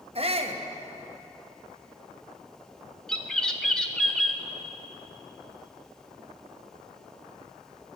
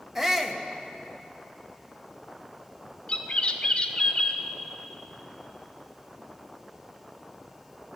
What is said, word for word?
(no speech)